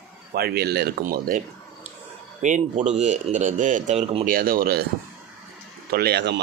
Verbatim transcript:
வாழ்வியலில் இருக்கும்போது பேன் பொடுகுங்கிறது தவிர்க்க முடியாத ஒரு தொல்லையாக